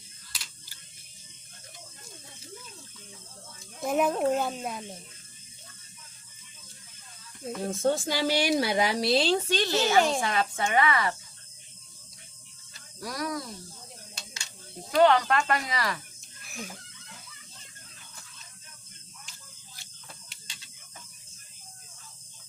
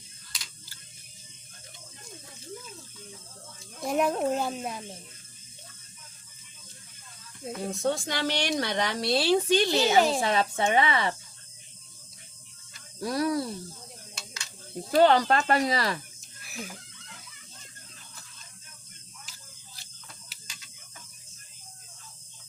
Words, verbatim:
Yan ang ulam namin. Yung sauce namin, maraming sili. sili. Ang sarap-sarap. Mm. Ito ang papa niya.